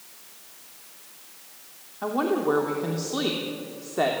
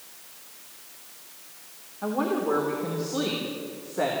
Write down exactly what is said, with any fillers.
"I wonder where we can sleep," said